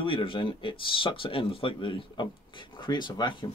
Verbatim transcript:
leaders in, it sucks it in. It's like the uh, creates a vacuum.